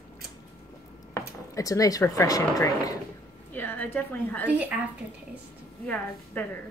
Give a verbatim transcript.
It's a nice refreshing drink. Yeah, it definitely has... The aftertaste. Yeah, it's better.